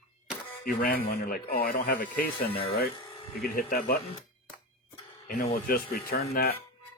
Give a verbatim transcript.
you ran one, you're like, oh, I don't have a case in there, right? You can hit that button, and it will just return that